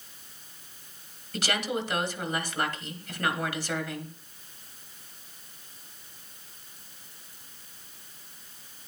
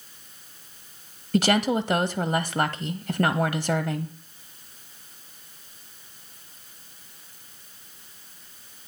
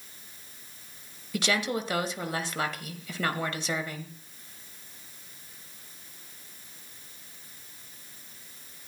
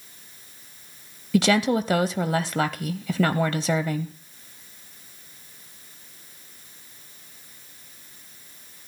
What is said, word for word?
Be gentle with those who are less lucky, if not more deserving.